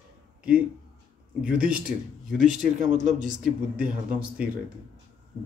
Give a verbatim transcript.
कि युधिष्ठिर, युधिष्ठिर का मतलब जिसकी बुद्धि हरदम स्थिर रहती है,